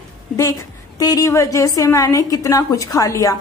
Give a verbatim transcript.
देख तेरी वजह से मैंने कितना कुछ खा लिया।